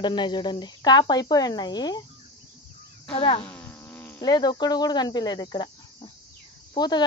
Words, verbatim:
ఉన్నాయి చూడండి, కాపు అయిపోయి ఉన్నాయి కదా, లేదు ఒక్కడు కూడా కనిపించలేదు ఇక్కడ పూత.